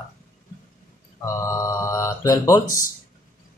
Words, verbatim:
uh, twelve volts.